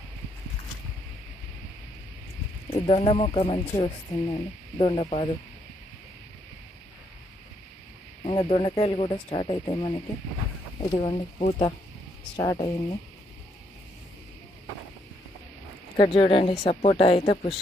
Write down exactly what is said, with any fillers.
ఈ దొండ మొక్క మంచిగా వస్తుందండి, దొండపాదు. ఇంకా దొండకాయలు కూడా స్టార్ట్ అవుతాయి మనకి. ఇదిగోండి పూత స్టార్ట్ అయింది. ఇక్కడ చూడండి సపోటా అయితే పుష్